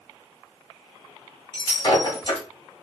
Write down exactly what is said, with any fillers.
(no speech)